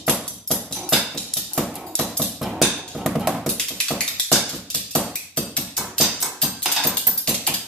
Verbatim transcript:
(no speech)